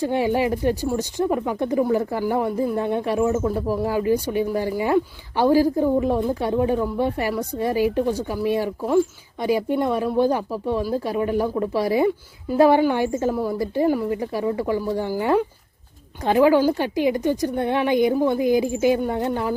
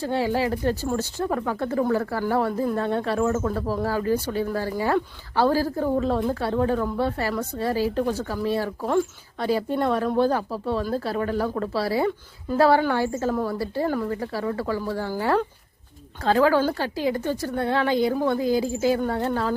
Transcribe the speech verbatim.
எல்லாம் எடுத்து வச்சு முடிச்சுட்டு அப்புறம் பக்கத்து ரூமில் இருக்க அண்ணா வந்து இந்தாங்க கருவாடு கொண்டு போங்க அப்படின்னு சொல்லியிருந்தாருங்க. அவர் இருக்கிற ஊரில் வந்து கருவாடு ரொம்ப ஃபேமஸுங்க, ரேட்டு கொஞ்சம் கம்மியாக இருக்கும். அவர் எப்பயும் நான் வரும்போது அப்பப்போ வந்து கருவாடெல்லாம் கொடுப்பாரு. இந்த வாரம் ஞாயிற்றுக்கிழமை வந்துட்டு நம்ம வீட்டில் கருவாட்டு குழம்பு தாங்க. கருவாடு வந்து கட்டி எடுத்து வச்சுருந்தாங்க, ஆனால் எறும்பு வந்து ஏறிக்கிட்டே இருந்தாங்க. நான்